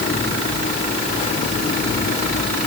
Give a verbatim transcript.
(no speech)